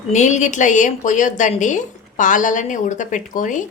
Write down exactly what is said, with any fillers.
నీళ్ళు గిట్లా ఏం పోయొద్దండి, పాలలని ఉడకపెట్టుకొని